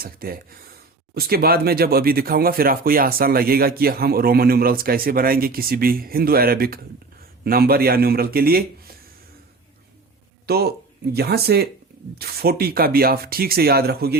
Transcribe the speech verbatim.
सकते हैं। उसके बाद मैं जब अभी दिखाऊंगा फिर आपको यह आसान लगेगा कि हम रोमन न्यूमरल्स कैसे बनाएंगे किसी भी हिंदू अरेबिक नंबर या न्यूमरल के लिए। तो यहां से चालीस का भी आप ठीक से याद रखोगे